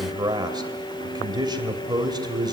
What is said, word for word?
grasp, a condition opposed to his